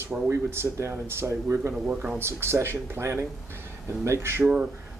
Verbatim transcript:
where we would sit down and say we're going to work on succession planning and make sure